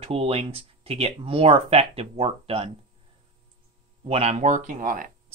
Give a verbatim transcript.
toolings to get more effective work done when I'm working on it.